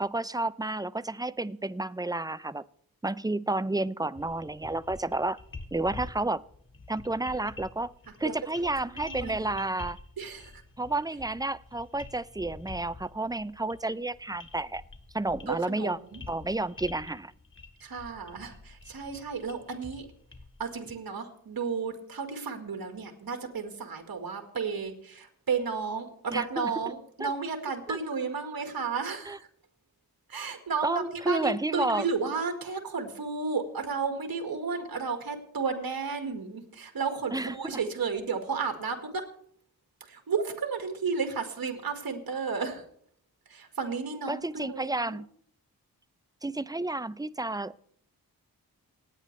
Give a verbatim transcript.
เขาก็ชอบมาก เราก็จะให้เป็น เป็นบางเวลาค่ะ แบบบางทีตอนเย็นก่อนนอน อะไรเงี้ย เราก็จะแบบว่า หรือว่าถ้าเขาแบบทำตัวน่ารัก เราก็ คือจะพยายามให้เป็นเวลา เพราะว่าไม่งั้นน่ะเขาก็จะเสียแมวค่ะ เพราะว่าไม่งั้นเขาก็จะเรียกทานแต่ขนมเนตู้าะ แล้ขวไม่ยอม นม ไม่ยอมกินอาหาร ค่ะ ใช่ ๆ แล้วอันนี้ เอาจริง ๆ เนาะ ดูเท่าที่ฟังดูแล้วเนี่ย น่าจะเป็นสายแบบว่าเปย์ เปย์น้อง รักน้อง น้องมีอาการตุ้ยนุ้ยมั่งไหมคะ? น้องก็ กับที่คบ้ืานอเหมนีื่ตุอนที่้ยนุ้ย บอก หรือว่าแค่ขนฟู เราไม่ได้อ้วน เราแค่ตัวแน่น เราขนฟูเฉย ๆ เดี๋ยวพออาบน้ำปุ๊บก็ วูฟขึ้นมาทันทีเลยค่ะ Slim Up Center ฝั่งนี้นี่น้กอ็ง จริง ๆ พยายาม จริง ๆ พยายามที่จะ